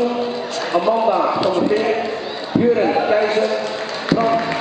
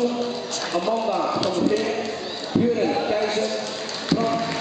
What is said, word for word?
Amanda van der Veer, Buren Keizer, Frank